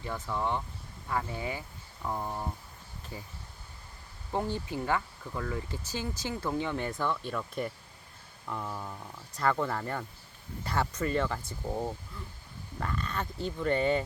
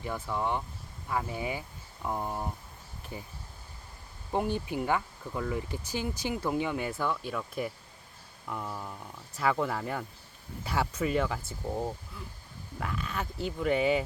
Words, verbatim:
엿서 안에 어 이렇게 뽕잎인가 그걸로 이렇게 칭칭 동여매서 이렇게 어 자고 나면 다 풀려 가지고 막 이불에